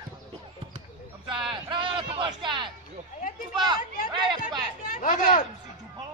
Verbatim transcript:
Dobře, hraje Kubaška! Kuba, hraje Kuba!